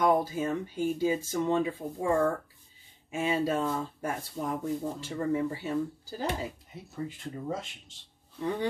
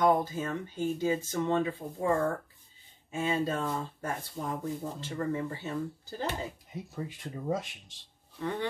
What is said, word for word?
called him. He did some wonderful work, and uh, that's why we want mm. to remember him today. He preached to the Russians. Mm-hmm.